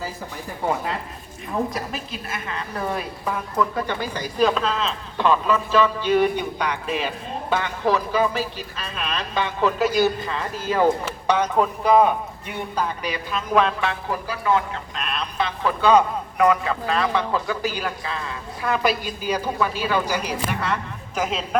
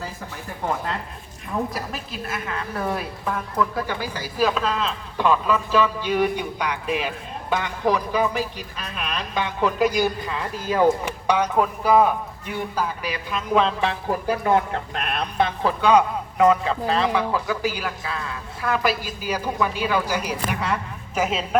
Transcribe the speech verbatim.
ในสมัยแต่ก่อนนั้นเขาจะไม่กินอาหารเลยบางคนก็จะไม่ใส่เสื้อผ้าถอดล่อนจ้อนยืนอยู่ตากแดดบางคนก็ไม่กินอาหารบางคนก็ยืนขาเดียวบางคนก็ยืนตากแดดทั้งวันบางคนก็นอนกับน้ำบางคนก็นอนกับน้ำบางคนก็ตีลังกาถ้าไปอินเดียทุกวันนี้เราจะเห็นนะคะจะเห็น